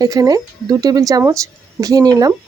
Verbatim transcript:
এখানে দু টেবিল চামচ ঘি নিলাম।